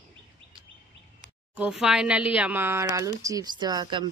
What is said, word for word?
को फाइनली আমার আলু চিপস দেওয়া